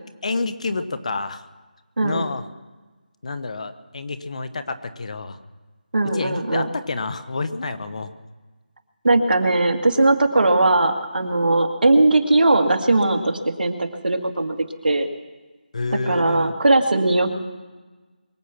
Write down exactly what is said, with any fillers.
演劇部とかの、うん、なんだろう、演劇もいたかったけど、うんうんうん、うち演劇部あったっけな、覚えてないわもう。なんかね、私のところはあの演劇を出し物として選択することもできて、だからクラスによ